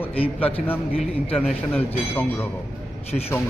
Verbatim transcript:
এই platinum guild international যে সংগ্রহ, সেই সংগ্রহ